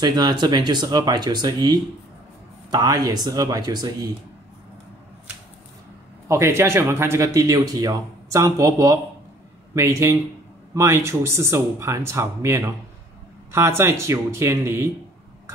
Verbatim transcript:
所以呢，这边就是二百九十一，答案也是二百九十一。OK， 接下去我们看这个第六题哦。张伯伯每天卖出四十五盘炒面哦，他在九天里